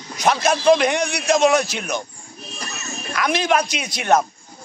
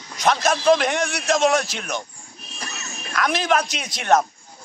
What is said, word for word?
সরকার তো ভেঙে দিতে বলেছিল, আমি বাঁচিয়েছিলাম।